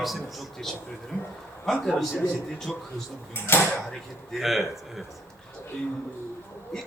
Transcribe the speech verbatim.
Çok teşekkür ederim. Ankara siyaseti çok hızlı bugünlerde, hareketli. Evet, evet. Ee,